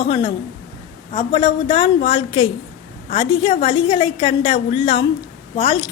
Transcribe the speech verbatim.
போகணும், அவ்வளவுதான் வாழ்க்கை. அதிக வலிகளை கண்ட உள்ளம் வாழ்க்கை